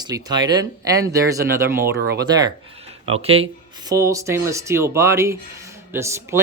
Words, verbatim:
tightened, and there's another motor over there. Okay, full stainless steel body, display